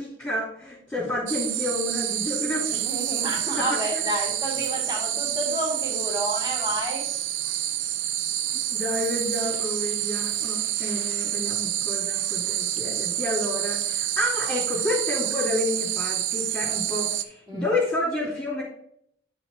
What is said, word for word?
C'è attenzione, vabbè dai, così facciamo tutto e due un figurone, vai. Dai, vediamo, vediamo, eh, vediamo cosa poter chiederti. Allora, ah ecco, questo è un po' da venire farti, cioè un po', dove sorge il fiume